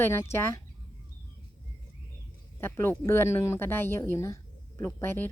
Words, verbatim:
เลยนะจ๊ะแต่ปลูกเดือนหนึ่งมันก็ได้เยอะอยู่นะปลูกไปเรื่อย